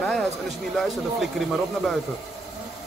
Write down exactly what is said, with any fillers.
Ja, als je niet luistert, dan flikker je maar op naar buiten.